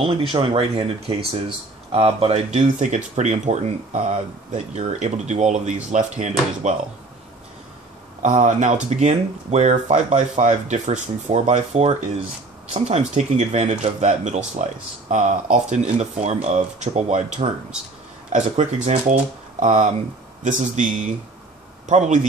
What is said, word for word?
only be showing right-handed cases, uh, but I do think it's pretty important uh, that you're able to do all of these left-handed as well. Uh, now to begin, where five by five differs from four by four is sometimes taking advantage of that middle slice, uh, often in the form of triple wide turns. As a quick example, um, this is the probably the